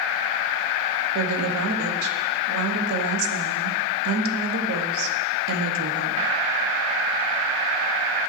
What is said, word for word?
Ergin Ivanovic wound up the last line, untied the ropes, and they drove out.